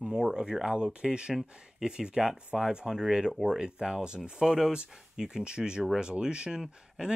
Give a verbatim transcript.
more of your allocation. If you've got five hundred or one thousand photos, you can choose your resolution, and then